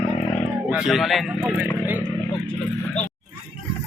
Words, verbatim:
โอเค